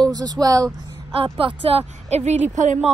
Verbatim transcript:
as well, uh, but uh, it really put him off.